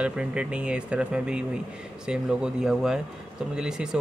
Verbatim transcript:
Printed नहीं है। इस तरफ में भी वही सेम लोगो दिया हुआ है। तो मुझे इसी से